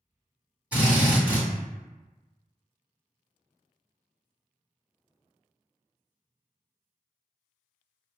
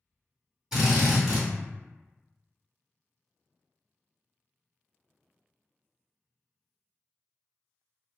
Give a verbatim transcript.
(no speech)